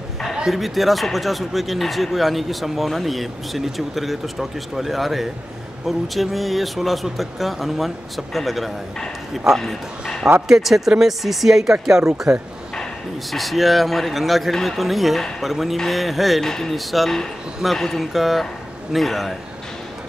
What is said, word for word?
फिर भी तेरह सौ पचास रुपये के नीचे कोई आने की संभावना नहीं है। उससे नीचे उतर गए तो स्टॉकिस्ट वाले आ रहे हैं और ऊंचे में ये सोलह सौ तक का अनुमान सबका लग रहा है अप्रैल में तक। आपके क्षेत्र में सीसीआई का क्या रुख है? नहीं, सीसीआई हमारे गंगाखेड़ में तो नहीं है, परभनी में है, लेकिन इस साल उतना कुछ उनका नहीं रहा है।